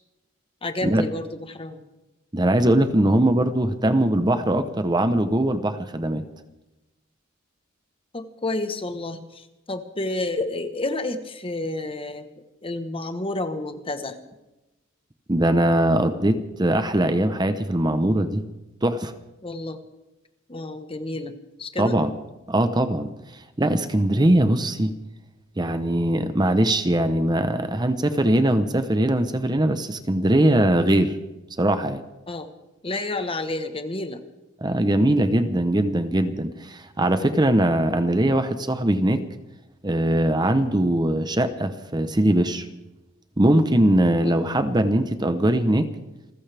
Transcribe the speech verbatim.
عجبني لا، برضو بحرهم. ده انا عايز اقول لك ان هم برضو اهتموا بالبحر اكتر وعملوا جوه البحر خدمات. طب كويس والله. طب آه، ايه رأيك في المعمورة والمنتزه؟ ده انا قضيت احلى ايام حياتي في المعمورة دي، تحفة. والله اه جميلة مش كده؟ طبعا، اه طبعا. لا اسكندرية بصي، يعني معلش يعني ما هنسافر هنا ونسافر هنا ونسافر هنا، بس اسكندرية غير بصراحة يعني. اه لا يعلى عليها، جميلة. آه جميلة جدا جدا جدا. على فكرة أنا أنا ليا واحد صاحبي هناك، آه عنده شقة في سيدي بشر. ممكن آه، لو حابة إن أنت تأجري هناك،